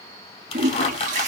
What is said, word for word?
(no speech)